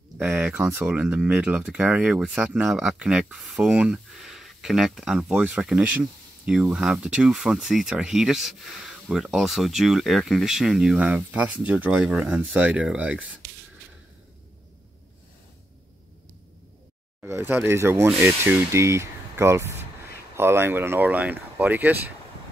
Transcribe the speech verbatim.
uh, console in the middle of the car here with SatNav, App Connect, Phone Connect and voice recognition. You have the two front seats are heated with also dual air conditioning. You have passenger, driver and side airbags. Guys, that is your one eighty-two D Golf Hotline with an R-Line body kit.